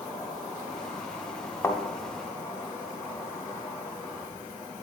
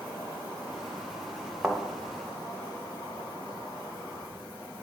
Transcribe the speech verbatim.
(no speech)